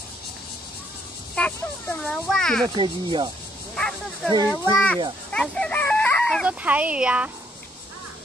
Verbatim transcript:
它是什么哇？现在推机呀。它是什么哇？它是什么？他说台语啊。